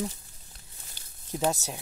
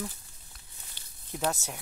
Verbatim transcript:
que dá certo.